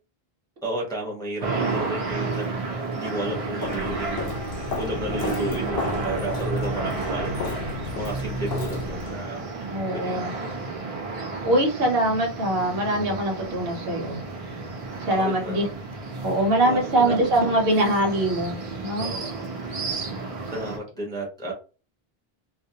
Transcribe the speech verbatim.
Oo, tama mahirap din talaga minsan, hindi mo alam kung ano yung ulam na lulutuin mo kaya dapat talagang maraming sa mga simpleng ulam lang na puwede Oo. Uy, salamat ha, marami akong natutunan sa'yo. Ako rin Salamat din naman. oo, maraming Maraming salamat din salamat sa mga sa'yo. binahagi mo, 'no. Oo. Salamat din at, ah